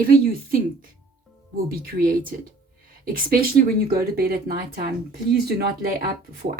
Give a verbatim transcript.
whatever you think will be created. Especially when you go to bed at night time, please do not lay up for